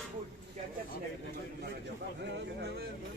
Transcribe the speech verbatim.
Bu gerçek sinek.